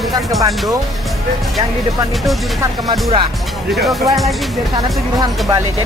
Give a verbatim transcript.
Jurusan ke Bandung, yang di depan itu jurusan ke Madura. Kalau kembali lagi dari sana tuh jurusan ke Bali.